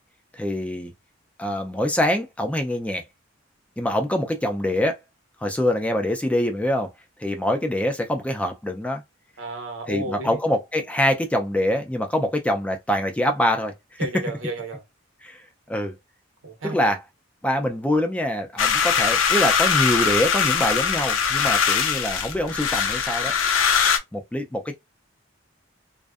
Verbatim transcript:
Thì, ờ, mỗi sáng ổng hay nghe nhạc, nhưng mà ổng có một cái chồng đĩa, hồi xưa là nghe bằng đĩa CD mày biết hông? Thì mỗi cái đĩa sẽ có một cái hộp đựng nó, À, thì mà ồ, ổng hiểu. có một cái hai cái chồng đĩa, nhưng mà có một cái chồng là toàn là chỉ áp ba thôi. Hiểu, hiểu, hiểu, hiểu, hiểu. Ừ, Cũng tức hay. là ba mình vui lắm nha, ổng có thể ý là có nhiều đĩa, có những bài giống nhau, nhưng mà, kiểu như là, hổng biết ổng sưu tầm hay sao đó, một lý một cái